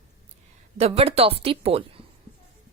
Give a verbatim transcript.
The width of the pole.